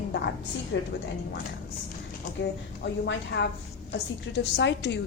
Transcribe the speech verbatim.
that secret with anyone else, okay? Or you might have a secretive side to you